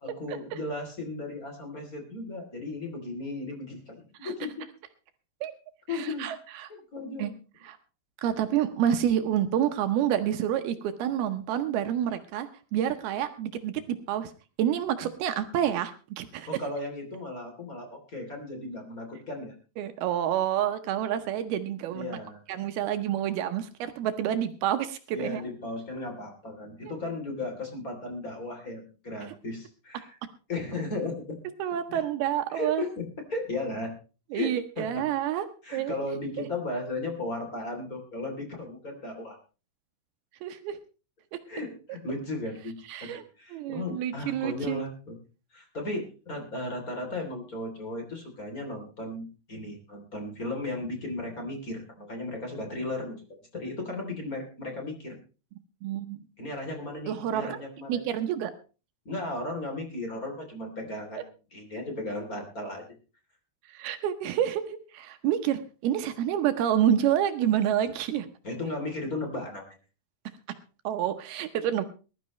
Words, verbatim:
Aku jelasin dari A sampai Z juga. Jadi ini begini, ini begini. eh, Kak, tapi masih untung kamu nggak disuruh ikutan nonton bareng mereka, biar kayak dikit-dikit di pause. Ini maksudnya apa ya? Oh, kalau yang itu malah aku malah oke okay, kan, jadi nggak menakutkan ya. Oh, kamu rasanya jadi nggak menakutkan. Yeah. Misal lagi mau jump scare tiba-tiba di pause gitu yeah, ya? Di pause kan nggak apa-apa kan. Itu kan juga kesempatan dakwah ya, gratis. Kesempatan dakwah. Iya kan? Iya. Kalau di kita bahasanya pewartaan tuh, kalau di kamu kan dakwah. Lucu kan? Oh, lucu ah, lucu. Tapi rata-rata emang cowok-cowok itu sukanya nonton ini, nonton film yang bikin mereka mikir. Makanya mereka suka thriller, suka misteri. Itu karena bikin mereka mikir. Hmm. Ini arahnya kemana nih? Horor mikir juga? Nggak, horor nggak mikir. Horor mah cuma pegangan ini aja, pegangan bantal aja. Mikir, ini setannya bakal munculnya gimana lagi ya? Itu nggak mikir, itu nebak namanya. Oh, itu nebak.